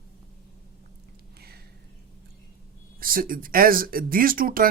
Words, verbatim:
So as these two